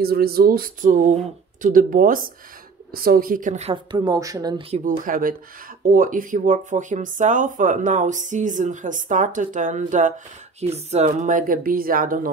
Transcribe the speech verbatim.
his results to to the boss, so he can have promotion, and he will have it. Or if he worked for himself, uh, now season has started and uh, he's uh, mega busy, I don't know.